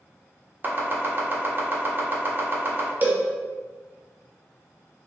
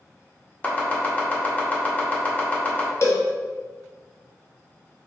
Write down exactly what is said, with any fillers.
(no speech)